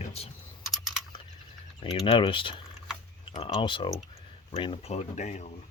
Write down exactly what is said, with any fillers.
Now you noticed I also ran the plug down.